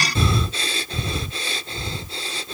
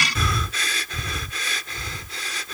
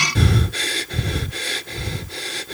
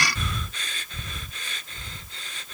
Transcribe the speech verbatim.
(no speech)